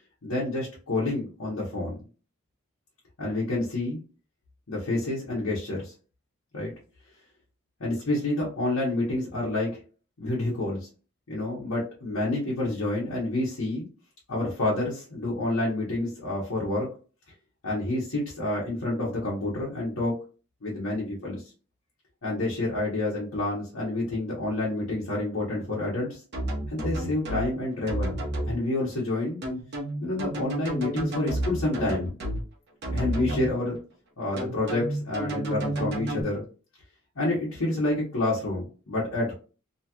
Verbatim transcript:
than just calling on the phone. And we can see the faces and gestures, right? And especially the online meetings are like video calls, you know, but many people join and we see our fathers do online meetings uh, for work, and he sits uh, in front of the computer and talk with many people, and they share ideas and plans, and we think the online meetings are important for adults and they save time and travel. And we also join, you know, the online meetings for school sometime, and we share our uh, the projects and learn from each other, and it, it feels like a classroom but at